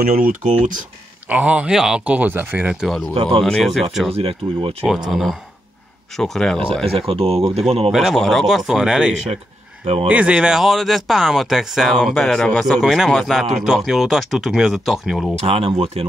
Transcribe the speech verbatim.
bonyolult kóc. Aha, ja, akkor hozzáférhető alul. Tehát alul is hozzáfér, az direkt úgy volt csinálva. Ott van a sok relaj. Ezek a dolgok, de gondolom a le van ragasztva a relé? Izével hallod, ez pálmatexszel van beleragasztva, akkor még nem használtunk taknyolót, azt tudtuk mi az a taknyoló. Há, nem volt ilyen